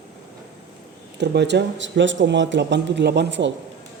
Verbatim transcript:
terbaca sebelas koma delapan puluh delapan volt.